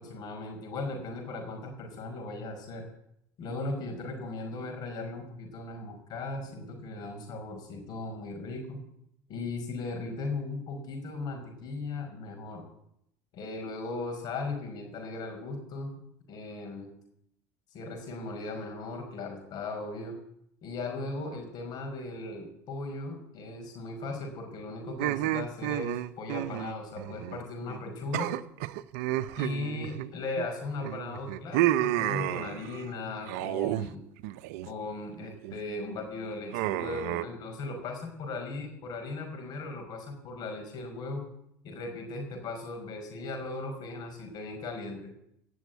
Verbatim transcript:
aproximadamente. Igual depende para cuántas personas lo vayas a hacer. Luego lo que yo te recomiendo es rallarle un poquito de nuez moscada, siento que le da un saborcito muy rico. Y si le derrites un poquito de mantequilla, mejor. Eh, luego sal y pimienta negra al gusto. em, si es recién molida, mejor, claro, está obvio. Y ya luego el tema del pollo es muy fácil porque lo único que necesitas hacer es pollo apanado. O sea, puedes partir una pechuga y le haces un apanado, claro, con harina, con, con este, un batido de leche y huevo. Entonces lo pasas por, ali, por harina primero, lo pasas por la leche y el huevo y repites este paso dos veces y ya luego lo fríes en aceite bien caliente.